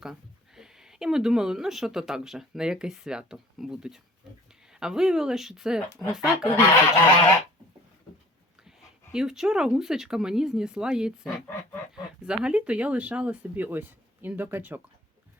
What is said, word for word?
І ми думали, ну що то так же, на якесь свято будуть. А виявилося, що це гусак і гусочка. І вчора гусочка мені знесла яйце. Взагалі-то я лишала собі ось індокачок.